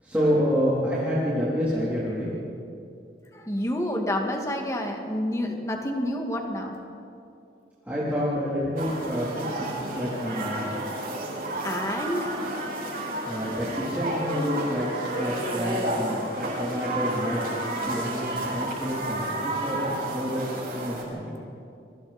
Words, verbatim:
So, uh, I had the dumbest idea today. You, dumbest idea. New, nothing new. What now? I thought, uh, let me uh, fix the kitchen at home again. And Uh, the kitchen feels like scratch like uh, the tomato had experience not being uh, each other's shoulders emotionally.